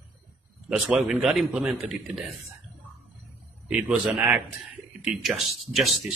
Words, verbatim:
That's why when God implemented it to death, it was an act, it is just justice.